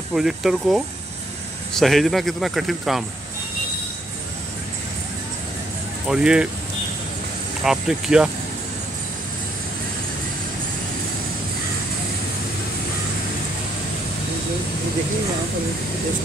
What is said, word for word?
Projector को सहेजना कितना कठिन काम है, और ये आपने किया। देखिए यहाँ पर